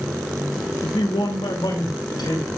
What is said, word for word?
If you want my money, take it.